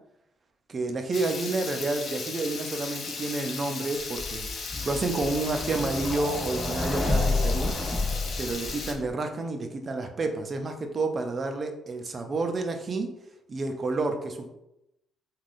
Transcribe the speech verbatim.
que el ají de gallina, en realidad el ají de gallina solamente tiene el nombre porque lo hacen con un ají amarillo originario de Perú, pero le quitan, le rascan y le quitan las pepas. Es más que todo para darle el sabor del ají y el color, que es un